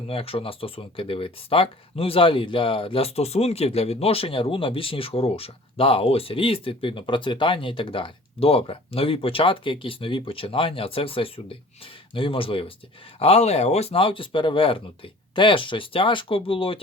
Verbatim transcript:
Ну, якщо на стосунки дивитись, так? Ну і взагалі для, для стосунків, для відношення руна більш ніж хороша. Да, ось ріст, відповідно, процвітання і так далі. Добре, нові початки, якісь нові починання, а це все сюди. Нові можливості. Але ось Наутіс перевернутий. Теж щось тяжко було,